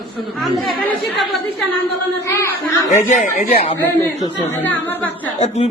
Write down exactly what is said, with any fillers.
এই যে এই যে আমার বাচ্চা।